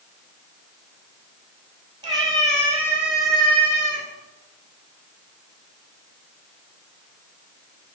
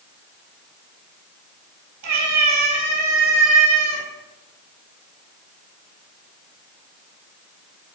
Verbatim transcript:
(no speech)